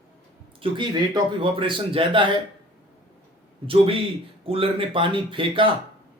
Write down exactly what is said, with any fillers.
क्योंकि rate of evaporation ज्यादा है। जो भी कूलर ने पानी फेंका